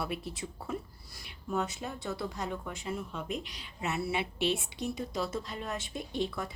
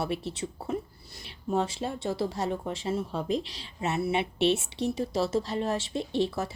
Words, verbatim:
হবে কিছুক্ষণ। মশলা যত ভালো কষানো হবে রান্নার টেস্ট কিন্তু তত ভালো আসবে, এই কথা